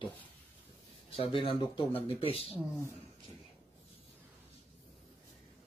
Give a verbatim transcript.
To. Sabi ng doktor, nagnipis. Mm. Sige.